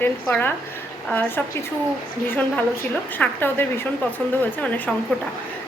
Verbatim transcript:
Attend করা সব কিছু ভীষণ ভালো ছিল। শাকটা ওদের ভীষণ পছন্দ হয়েছে, মানে শঙ্খটা